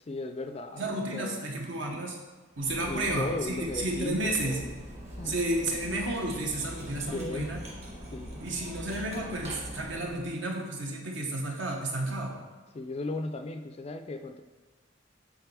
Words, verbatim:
Sí, es verdad, Esas rutinas hay que probarlas. Usted la sí, prueba. todo, lo Si, si en tres meses ejercicio. Mm, se, se ve mejor, usted dice, esa rutina está muy sí, buena. sí. Y si no se ve mejor, pues cambia la rutina porque usted siente que está estancado. estancado. Sí, eso es lo bueno también, que usted sabe que de pronto